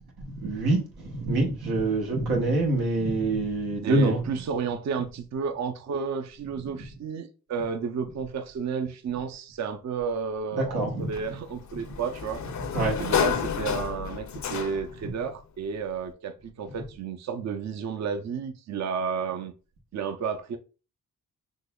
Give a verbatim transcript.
Oui, oui, je, je connais, mais de C'est nom. plus orienté un petit peu entre philosophie, heu, développement personnel, finance. C'est un peu, heu, D'accord. entre les entre les trois, tu vois? Ouais. Et de base, c'était un mec qui était trader et heu, qui applique en fait une sorte de vision de la vie qu'il a, mmh, qu'il a un peu appris